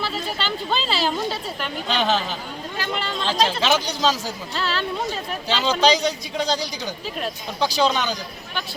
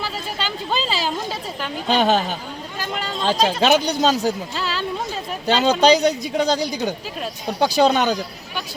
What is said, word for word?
माझ्याचे आमची बहीण आहे, मुंड्याच आहेत आम्ही. त्यामुळे अच्छा, घरातलेच माणसं आहेत मग. हा, आम्ही मुंड्याच आहेत. त्यामुळे ताई जिकडे जातील तिकडे तिकडच पण पक्षावर नाराज आहेत. पक्ष